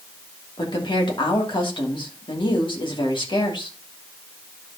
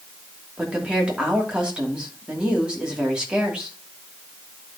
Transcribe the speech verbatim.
But compared to our customs, the news is very scarce.